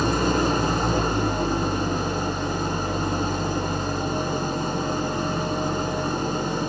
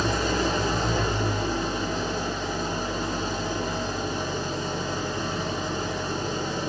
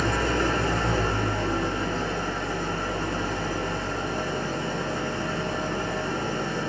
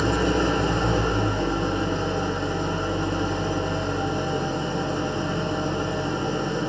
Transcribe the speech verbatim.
(no speech)